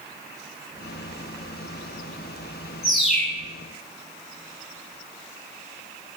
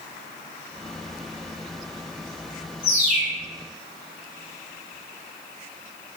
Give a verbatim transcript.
(no speech)